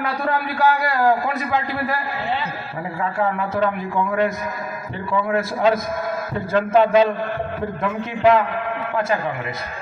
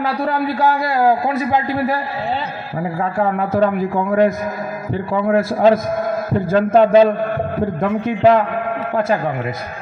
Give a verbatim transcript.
नाथूराम जी कहाँ कौन सी पार्टी में थे? मैंने काका नाथूराम जी कांग्रेस, फिर कांग्रेस अर्स, फिर जनता दल, फिर धमकी पा, पाछा कांग्रेस।